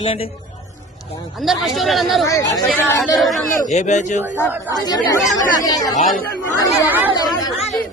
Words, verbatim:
అందరూ ఫస్ట్ అందరూ ఏ బ్యాచ్